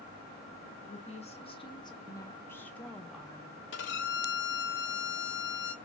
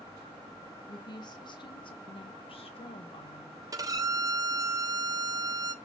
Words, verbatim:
With the assistance of large strong iron.